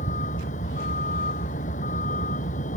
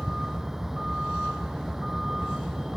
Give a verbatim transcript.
(no speech)